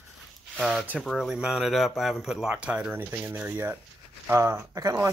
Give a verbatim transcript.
uh, temporarily mounted up. I haven't put Loctite or anything in there yet. Uh, I kind of like